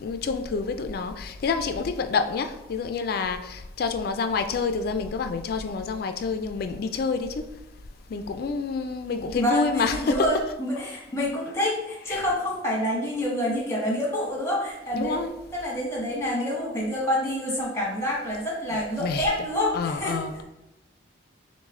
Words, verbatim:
chung thứ với tụi nó. Thế xong chị cũng thích vận động nhá. Ví dụ như là cho chúng nó ra ngoài chơi. Thực ra mình cứ bảo phải cho chúng nó ra ngoài chơi, nhưng mình đi chơi đi chứ. Mình cũng mình cũng thấy vâng, vui mà. Mình cũng thích, chứ không không phải là như nhiều người như kiểu là nghĩa vụ, đúng không? Là đúng không? Tức là đến giờ đấy là nghĩa vụ phải đưa con đi, xong cảm giác là rất là gượng ép, đúng không? Ờ, ờ.